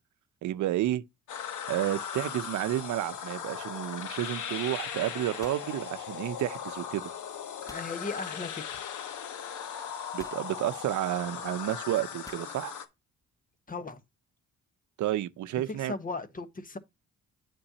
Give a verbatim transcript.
يبقى ايه؟ آه تحجز مع عليه الملعب، ما يبقاش ال- مش لازم تروح تقابل الراجل عشان ايه تحجز وكده. هي دي احلى فكرة. بت... بتأثر على على الناس وقت وكده، صح؟ طبعا. طيب وشايف نعمل. بتكسب وقت وبتكسب